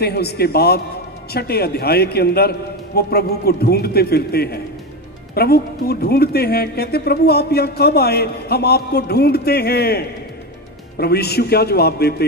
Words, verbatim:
हैं। उसके बाद छठे अध्याय के अंदर वो प्रभु को ढूंढते फिरते हैं, प्रभु को ढूंढते हैं, कहते प्रभु आप यहाँ कब आए, हम आपको ढूंढते हैं। प्रभु यीशु क्या जवाब देते